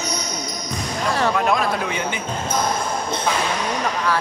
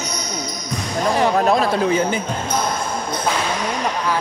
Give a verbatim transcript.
Akala ko natuluyan eh. Putang na yun, naka